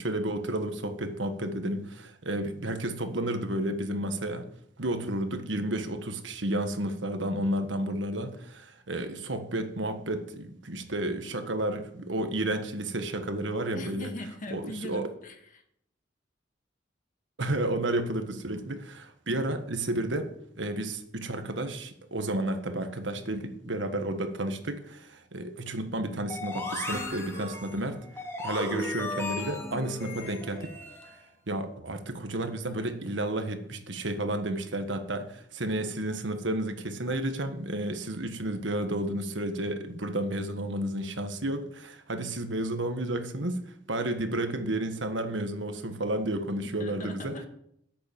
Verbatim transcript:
Şöyle bir oturalım, sohbet muhabbet edelim. Ee, herkes toplanırdı böyle bizim masaya. Bir otururduk, yirmi beş otuz kişi yan sınıflardan, onlardan buralardan. Ee, sohbet muhabbet, işte şakalar, o iğrenç lise şakaları var ya böyle. O, Bilirim. o, onlar yapılırdı sürekli. Bir ara lise birde e, biz üç arkadaş, o zamanlar tabii arkadaş değildik, beraber orada tanıştık. E, hiç unutmam, bir tanesinin adı Abdülsemet, bir tanesinin adı Mert. Hala görüşüyorum kendileriyle. Aynı sınıfa denk geldik. Ya artık hocalar bizden böyle illallah etmişti, şey falan demişlerdi. Hatta seneye sizin sınıflarınızı kesin ayıracağım. E, siz üçünüz bir arada olduğunuz sürece buradan mezun olmanızın şansı yok. Hadi siz mezun olmayacaksınız. Bari di bırakın diğer insanlar mezun olsun falan diye konuşuyorlardı bize.